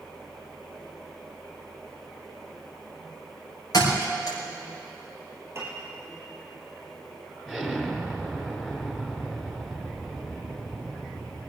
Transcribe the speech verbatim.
(no speech)